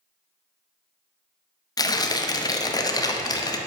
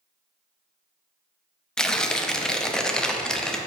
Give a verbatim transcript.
(no speech)